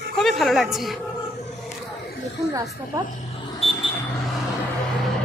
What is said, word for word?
খুবই ভালো লাগছে। দেখুন রাস্তাঘাট।